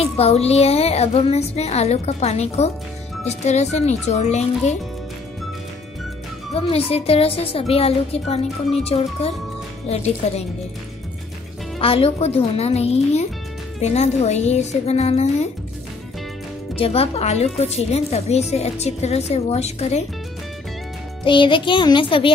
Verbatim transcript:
एक बाउल लिया है, अब हम इसमें आलू का पानी को इस तरह से निचोड़ लेंगे। अब हम इसी तरह से सभी आलू के पानी को निचोड़कर रेडी करेंगे। आलू को धोना नहीं है, बिना धोए ही इसे बनाना है। जब आप आलू को छीलें तभी इसे अच्छी तरह से वॉश करें। तो ये देखिए हमने सभी